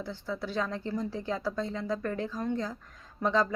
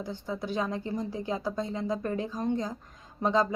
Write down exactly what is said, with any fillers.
असतात तर जानकी म्हणते की आता पहिल्यांदा पेढे खाऊन घ्या, मग आपला